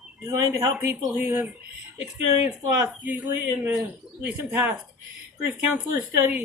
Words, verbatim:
designed to help people who have experienced loss, usually in the recent past. Grief counselors study